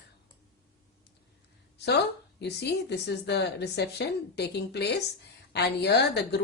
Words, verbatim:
So you see, this is the reception taking place, and here the groom